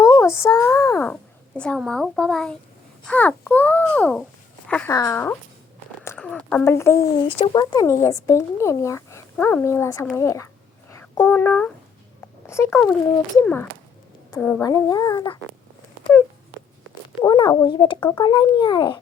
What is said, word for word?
不送，上毛，拜拜。哈哥，哈哈。Amali, so what the nigga is being in ya? No, me la samarela. Go no. Say go with me, Pima. To one of ya. Go now, we better go line ya.